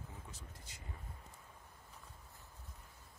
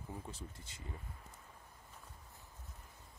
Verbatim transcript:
comunque sul Ticino.